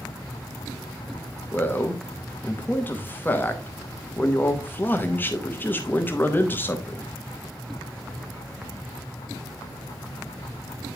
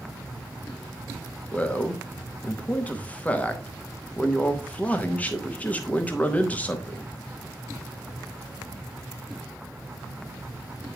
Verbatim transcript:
Well, in point of fact, when your flying ship is just going to run into something.